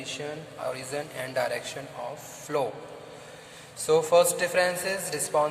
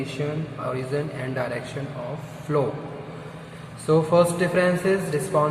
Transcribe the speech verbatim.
origin and direction of flow. So first difference is response